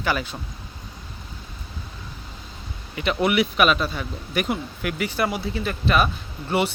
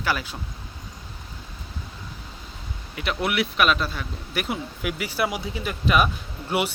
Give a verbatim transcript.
Collection, এটা olive কালারটা থাকবে। দেখুন ফেব্রিক্সটার মধ্যে কিন্তু একটা গ্লোসি